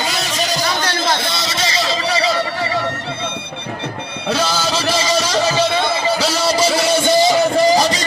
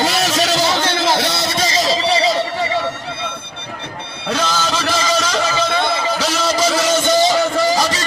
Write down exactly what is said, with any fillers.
Ramnagar